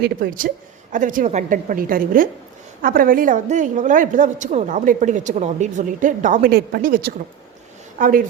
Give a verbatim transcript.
சொல்லிட்டு போயிடுச்சு. அதை வச்சு இவன் கண்டென்ட் பண்ணிட்டார் இவர். அப்புறம் வெளியில் வந்து இவங்களாம் இப்படி தான் வச்சுக்கணும், டாமினேட் பண்ணி வச்சுக்கணும் அப்படின்னு சொல்லிட்டு டாமினேட் பண்ணி வச்சுக்கணும் அப்படின்னு